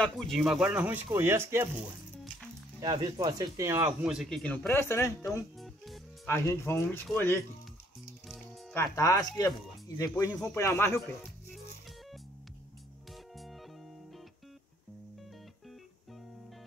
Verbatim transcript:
Sacudinho, agora nós vamos escolher as que é boa. É, às vezes pode ser que tenha algumas aqui que não presta, né? Então a gente vamos escolher aqui. Catar as que é boa. E depois a gente vai pôr mais no pé.